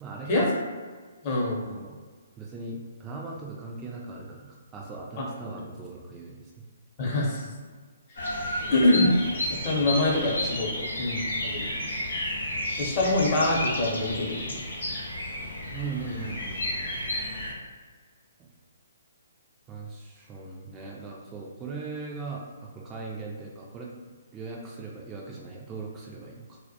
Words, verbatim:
まああれ部屋うん別にタワマンとか関係なくあるからか。あ、そう、アトラスタワーの道路が有利ですね。あります。ちゃんと名前とか絞ると、うん、で下の方にバーっていったら出てくる。うんうんうん。マンションね、だからそうこれがあこれ会員限定か。これ予約すれば予約じゃないや登録すればいいのか。